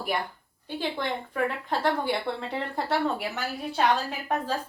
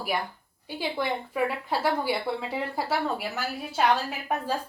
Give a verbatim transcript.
गया, ठीक है, कोई प्रोडक्ट खत्म हो गया, कोई मटेरियल खत्म हो गया, मान लीजिए चावल मेरे पास दस